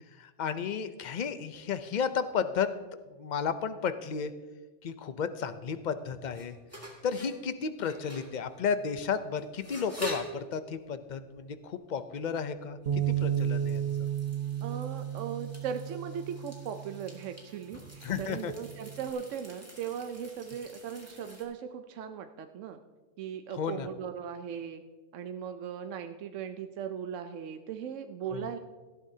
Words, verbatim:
आणि हे ही ही आता पद्धत मला पण पटली आहे, की खूपच चांगली पद्धत आहे. तर ही किती प्रचलित आहे? आपल्या देशात भर किती लोकं वापरतात ही पद्धत? म्हणजे खूप पॉप्युलर आहे का? किती प्रचलन आहे यांचं? अ, अ, चर्चेमध्ये ती खूप पॉप्युलर आहे ॲक्चुअली. कारण जेव्हा चर्चा होते ना, तेव्हा हे सगळे कारण शब्द असे खूप छान वाटतात ना, की अ, हो ना. पोमोडोरो आहे आणि मग अ, नव्वद वीस चा रूल आहे. तर हे हो. बोलाय